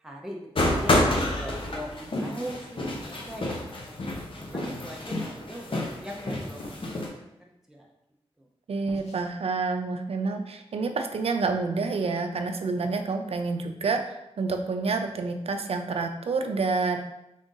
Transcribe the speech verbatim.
hari Oke, paham. Wah, memang ini pastinya nggak mudah ya, karena sebenarnya kamu pengen juga untuk punya rutinitas yang teratur dan